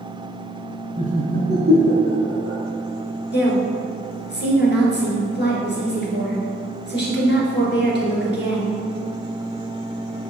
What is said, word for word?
Ill, seeing or not seeing, flight was easy for her, so she could not forbear to look again.